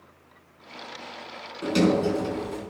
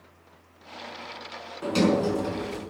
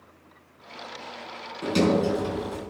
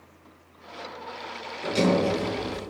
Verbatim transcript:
(no speech)